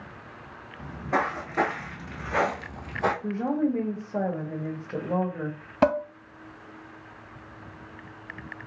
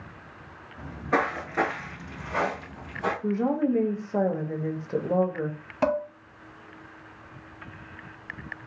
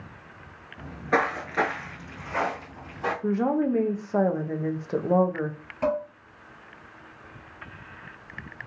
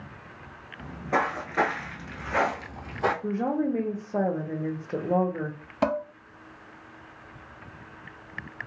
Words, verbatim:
Jean remained silent an instant longer.